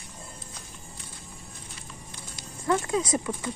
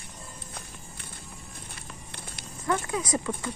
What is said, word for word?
Bakit kayo sipot po?